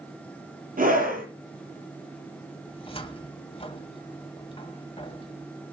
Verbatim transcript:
(no speech)